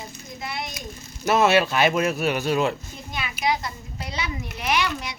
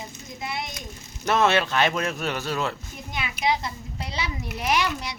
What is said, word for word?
ซื้อได้น้องเฮ็ดขายบ่ได้ซื้อก็ซื้อด้วยคิดยากแกกันไปล่ำนี่แล้วแม่